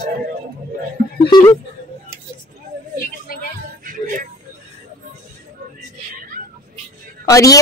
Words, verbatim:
और ये